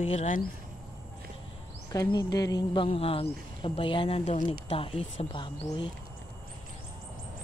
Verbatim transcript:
Iran kanidaring bangag labayanan daw nigtais sa baboy.